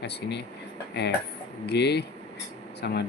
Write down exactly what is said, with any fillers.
Nah, sini F G sama